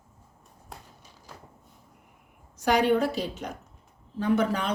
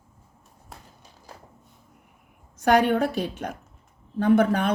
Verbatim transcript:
சாரியோட catalogue. Number நாலு